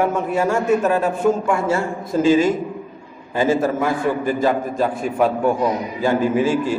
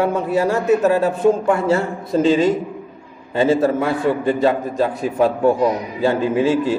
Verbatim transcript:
dan mengkhianati terhadap sumpahnya sendiri. Ini termasuk jejak-jejak sifat bohong yang dimiliki